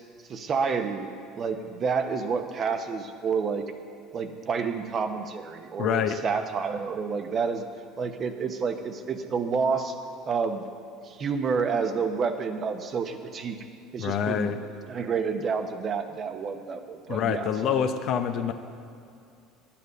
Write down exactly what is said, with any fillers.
society, like that is what passes for like like biting commentary or right. like satire, or like that is like it, it's like it's it's the loss of humor as the weapon of social critique. It's just right. been integrated down to that that one level. But right, yeah, the so. lowest common denominator.